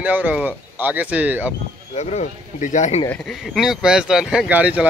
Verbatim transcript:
और आगे से अब लग रहा डिजाइन है, न्यू फैशन है गाड़ी चला